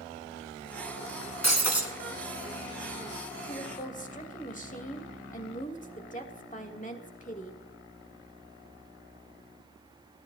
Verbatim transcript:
He was both stricken with shame and moved to the depths by immense pity.